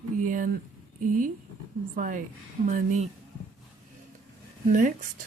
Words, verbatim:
N E Y, money. Next,